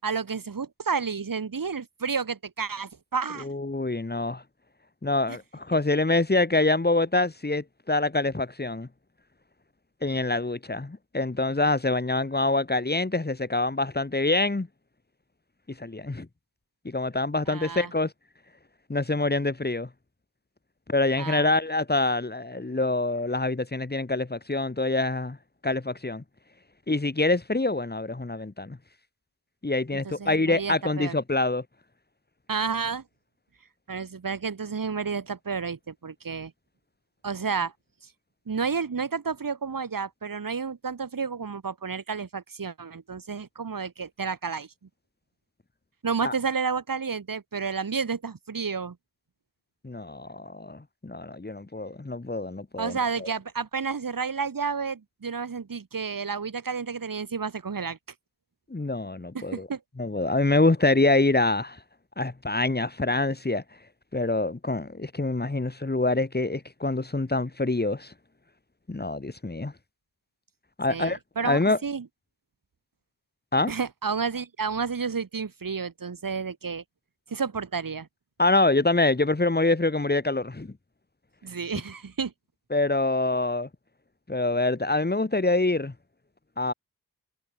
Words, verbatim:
A lo que se justo salí, sentí el frío que te cae así, ¡pah! Uy, no. No, José le me decía que allá en Bogotá sí está la calefacción en, en la ducha. Entonces ah, se bañaban con agua caliente, se secaban bastante bien y salían. Y como estaban bastante Ah, secos, no se morían de frío. Pero allá en ah, general hasta la- lo- las habitaciones tienen calefacción, todo ya es calefacción. Y si quieres frío, bueno, abres una ventana. Y ahí tienes tu entonces en aire Mérida está peor. acondisoplado. Ajá. Pero espera que entonces en Mérida está peor, ¿oíste? Porque, o sea, no hay, el- no hay tanto frío como allá, pero no hay un, tanto frío como para poner calefacción. Entonces es como de que te la caláis. Nomás Ah, te sale el agua caliente, pero el ambiente está frío. no, no, no, yo no puedo, no puedo, no O puedo, no sea, de que puedo. ap- apenas cerráis la llave, de una vez sentí que el agüita caliente que tenía encima se congela. No, no puedo, no puedo. A mí me gustaría ir a, a España, a Francia, pero con, es que me imagino esos lugares que es que cuando son tan fríos. No, Dios mío. A, a- Sí, pero a aún mí me... así, ¿Ah? aún así, aún así yo soy team frío, entonces de que sí soportaría. Ah, no, yo también, yo prefiero morir de frío que morir de calor. Sí. Pero, pero, ver, a mí me gustaría ir